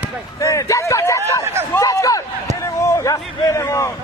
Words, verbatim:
Let's go, let's go, let's go! Yes,